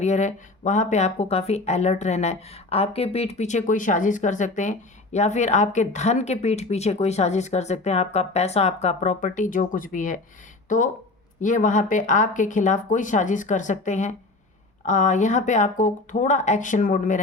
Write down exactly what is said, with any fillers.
Career है वहाँ पे आपको काफ़ी अलर्ट रहना है। आपके पीठ पीछे कोई साजिश कर सकते हैं या फिर आपके धन के पीठ पीछे कोई साजिश कर सकते हैं, आपका पैसा, आपका प्रॉपर्टी जो कुछ भी है, तो ये वहाँ पे आपके खिलाफ़ कोई साजिश कर सकते हैं। यहाँ पे आपको थोड़ा एक्शन मोड में